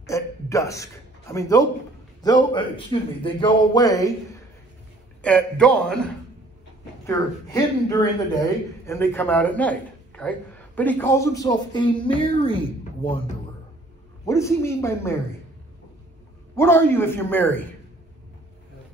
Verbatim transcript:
at dusk. I mean, they'll, they'll uh, excuse me, they go away at dawn. They're hidden during the day, and they come out at night, okay? But he calls himself a merry wanderer. What does he mean by merry? What are you if you're merry?